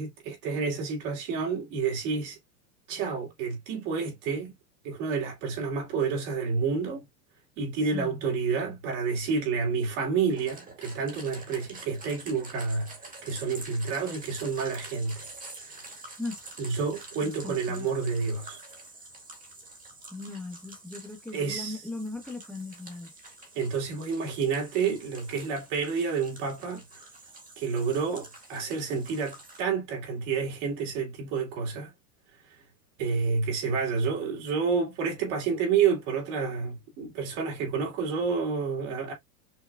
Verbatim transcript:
estés en esa situación y decís, chao, el tipo este es una de las personas más poderosas del mundo y tiene sí. la autoridad para decirle a mi familia, que tanto me desprecia, que está equivocada, que son infiltrados y que son mala gente. No. Yo cuento con el amor de Dios. No, yo creo que es, es lo mejor que le pueden decir a él. Entonces vos imaginate lo que es la pérdida de un papa que logró hacer sentir a tanta cantidad de gente ese tipo de cosas, eh, que se vaya. Yo, yo, por este paciente mío y por otras personas que conozco, yo